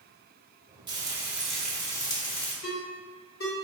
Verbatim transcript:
(no speech)